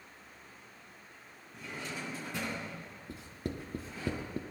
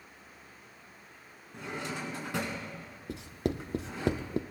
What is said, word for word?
(no speech)